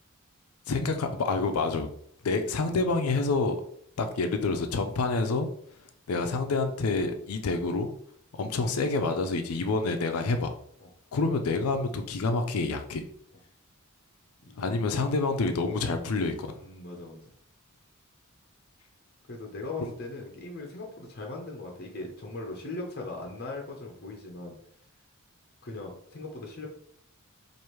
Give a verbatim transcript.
생각하, 아, 이거 맞아. 내 상대방이 해서 딱 예를 들어서 전판에서 내가 상대한테 이 덱으로 엄청 세게 맞아서 이제 이번에 내가 해봐. 그러면 내가 하면 또 기가 막히게 약해. 아니면 상대방들이 너무 잘 풀려 있거나. 음, 맞아 맞아. 그래서 내가 봤을 때는 게임을 생각보다 잘 만든 것 같아. 이게 정말로 실력 차가 안 날 것처럼 보이지만 그냥 생각보다 실력